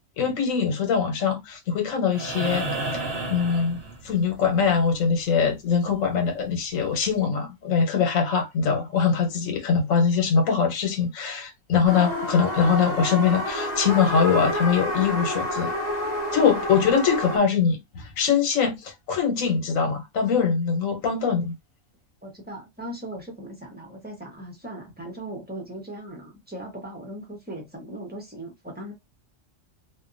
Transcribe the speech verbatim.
因为毕竟有时候在网上你会看到一些，嗯，妇女拐卖啊，或者那些人口拐卖的那些新闻嘛，我感觉特别害怕，你知道吧？我很怕自己可能发生一些什么不好的事情，然后呢，可能然后呢，我身边的亲朋好友啊，他们有一无所知。就我我觉得最可怕的是你深陷困境，你知道吗？但没有人能够帮到你。我知道当时我是怎么想的，我在想啊，算了，反正我都已经这样了，只要不把我扔出去，怎么弄都行。我当时